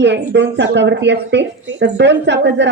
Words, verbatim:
दोन चाकावरती असते. तर दोन चाक जर